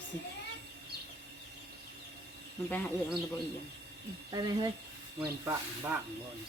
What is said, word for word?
มันไปหาเอื้อมันจะบ่อีกไปไปเฮ้ยเงินปะบ้างบ่